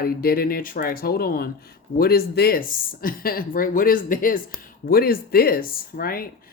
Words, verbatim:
Dead in their tracks. Hold on. What is this? Right? What is this? What is this? Right?